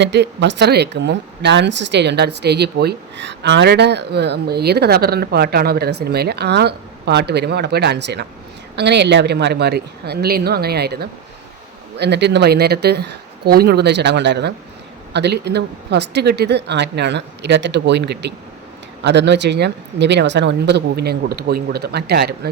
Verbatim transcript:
എന്നിട്ട് ബസർ കേൾക്കുമ്പം dance stage ഉണ്ട്. ആ സ്റ്റേജിൽ പോയി ആരുടെ ഏത് കഥാപാത്രത്തിൻ്റെ പാട്ടാണോ വരുന്ന സിനിമയിൽ ആ പാട്ട് വരുമ്പോൾ അവിടെ പോയി ഡാൻസ് ചെയ്യണം. അങ്ങനെ എല്ലാവരും മാറി മാറി ഇന്നലെ ഇന്നും അങ്ങനെയായിരുന്നു. എന്നിട്ട് ഇന്ന് വൈകുന്നേരത്ത് കോയിൻ കൊടുക്കുന്ന ചടങ്ങുണ്ടായിരുന്നു. അതിൽ ഇന്ന് ഫസ്റ്റ് കിട്ടിയത് ആറ്റിനാണ്. ഇരുപത്തെട്ട് കോയിൻ കിട്ടി. അതെന്ന് വെച്ച് കഴിഞ്ഞാൽ നിവിൻ അവസാനം ഒൻപത് കോയിനും കൊടുത്തു കോയിൻ കൊടുത്തു മറ്റാരും